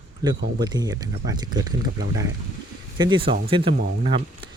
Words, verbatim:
เรื่องของอุบัติเหตุนะครับอาจจะเกิดขึ้นกับเราได้เส้นที่สองเส้นสมองนะครับ